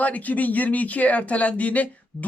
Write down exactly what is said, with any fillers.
iki bin yirmi ikiye ertelendiğini